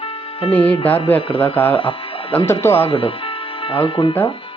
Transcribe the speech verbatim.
కానీ డార్బీ అక్కడ దాకా అంతటితో ఆగడు, ఆగకుండా